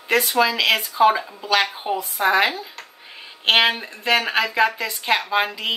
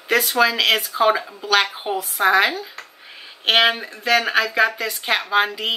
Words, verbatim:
This one is called Black Hole Sun. And then I've got this Kat Von D